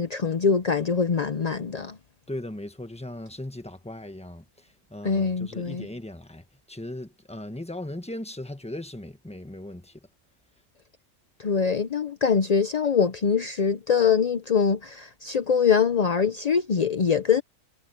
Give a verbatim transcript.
成就感就会满满的。对的，没错，就像升级打怪一样，嗯、哎，就是一点对。一点来。其实，呃，你只要能坚持，它绝对是没没没问题的。对，那我感觉像我平时的那种去公园玩儿，其实也也跟